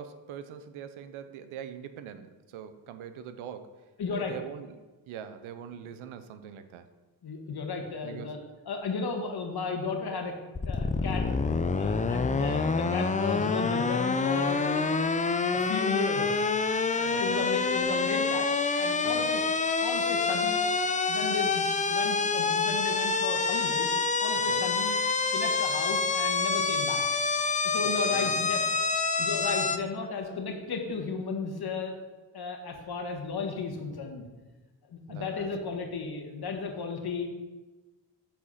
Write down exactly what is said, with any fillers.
persons they are saying that they, they are independent. So compared to the dog, You're they, they right. won't. Yeah, they won't listen or something like that. You're right. Uh, Because uh, uh, you know, my daughter had a uh, cat, uh, and the cat was with them for a few years. It was a male, it was a male cat, and all of a, all of a sudden, when they went uh, when they went for holidays, all of a sudden he left the house and never came back. So you're right. They're, you're right. They're not as connected to humans uh, uh, as far as loyalty is concerned. That That is a is quality. That is a quality